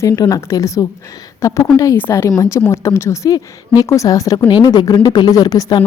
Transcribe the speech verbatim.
ఏంటో నాకు తెలుసు. తప్పకుండా ఈసారి మంచి ముహూర్తం చూసి నీకు సహస్రకు నేను దగ్గరుండి పెళ్లి జరిపిస్తాను.